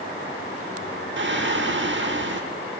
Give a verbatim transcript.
(no speech)